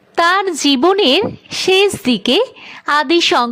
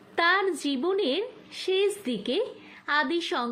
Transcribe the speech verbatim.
তার জীবনের শেষ দিকে আদি